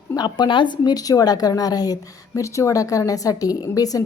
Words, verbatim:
आपण आज मिरची वडा करणार आहेत. मिरची वडा करण्यासाठी बेसन